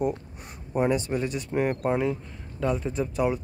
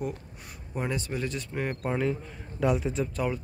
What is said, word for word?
को उड़ाने से पहले जिसमें पानी डालते जब चावल